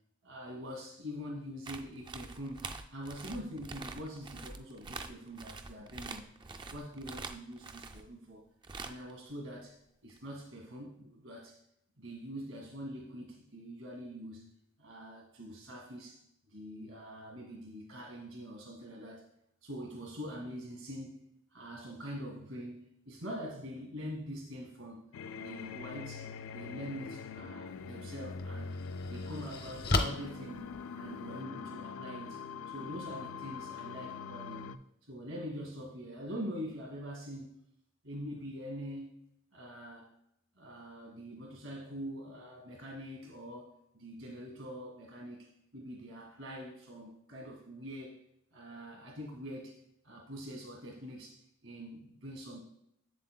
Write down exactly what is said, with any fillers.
I was even using a perfume. I was even thinking, what is the purpose of this perfume that they are bringing? What do you want to use this perfume for? And I was told that it's not perfume, but they use there's one liquid they usually use uh, to surface the uh, maybe the car engine or something like that. So it was so amazing seeing uh, some kind of brain. It's not that they learned this thing from the whites, they learned it uh, themselves and they come across everything and were able to apply it. So those are the things I like about them. So let me just stop here. I don't know if you have ever seen eh, maybe any uh, uh, the motorcycle uh, mechanic or the generator mechanic. Maybe they apply some kind of weird, uh, I think weird uh, process or techniques in doing some